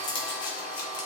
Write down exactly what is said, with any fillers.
(no speech)